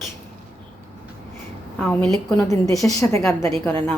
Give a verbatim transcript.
আওয়ামী লীগ কোনোদিন দেশের সাথে গাদ্দারি করে না।